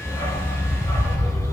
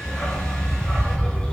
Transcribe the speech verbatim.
(no speech)